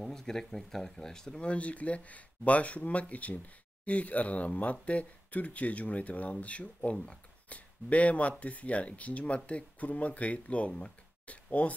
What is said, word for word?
yapmamız gerekmekte arkadaşlarım. Öncelikle başvurmak için ilk aranan madde Türkiye Cumhuriyeti vatandaşı olmak. B maddesi, yani ikinci madde kuruma kayıtlı olmak. on